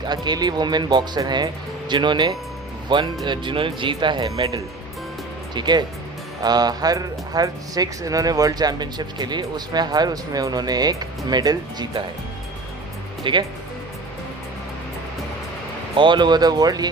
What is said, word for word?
अकेली women boxer हैं जिन्होंने वन जिन्होंने जीता है मेडल, ठीक है। हर हर सिक्स इन्होंने वर्ल्ड चैम्पियनशिप्स के लिए उसमें हर उसमें उन्होंने एक मेडल जीता है, ठीक है, ऑल ओवर द वर्ल्ड। ये